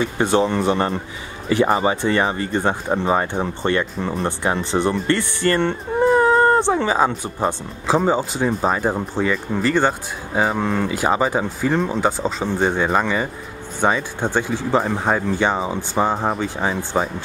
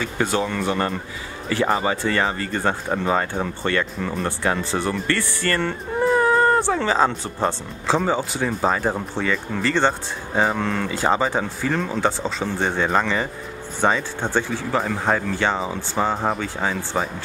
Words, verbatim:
besorgen, sondern ich arbeite ja, wie gesagt, an weiteren Projekten, um das Ganze so ein bisschen, na, sagen wir, anzupassen. Kommen wir auch zu den weiteren Projekten. Wie gesagt, ähm, ich arbeite an Film und das auch schon sehr, sehr lange. Seit tatsächlich über einem halben Jahr. Und zwar habe ich einen zweiten